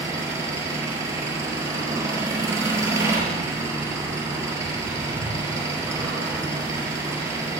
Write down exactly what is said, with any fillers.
(no speech)